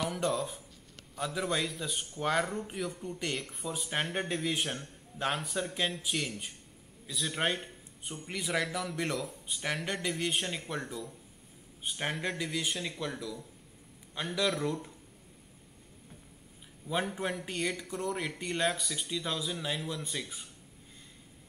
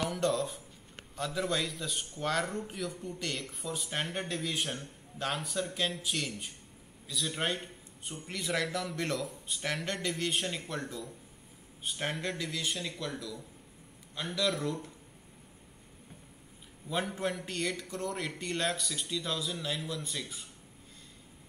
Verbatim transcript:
round off. Otherwise the square root you have to take for standard deviation, the answer can change. Is it right? So please write down below standard deviation equal to standard deviation equal to under root one twenty-eight crore eighty lakh sixty thousand nine hundred sixteen.